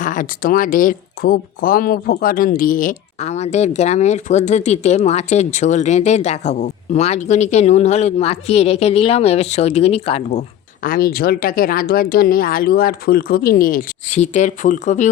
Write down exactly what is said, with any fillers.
আজ তোমাদের খুব কম উপকরণ দিয়ে আমাদের গ্রামের পদ্ধতিতে মাছের ঝোল রেঁধে দেখাবো। মাছগুলিকে নুন হলুদ মাখিয়ে রেখে দিলাম, এবার সবজিগুলি কাটবো। আমি ঝোলটাকে রাঁধবার জন্য আলু আর ফুলকপি নিয়েছি। শীতের ফুলকপি